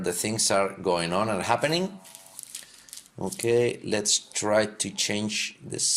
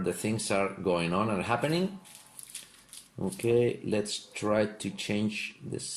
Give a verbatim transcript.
the things are going on and happening. Okay, let's try to change this